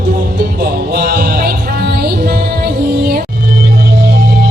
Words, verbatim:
ผมต้องบอกว่าไปขายมาเหี่ยว